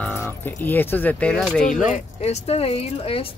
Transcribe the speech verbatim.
Ah, okay. ¿Y esto es de tela, de hilo? De, este de hilo, este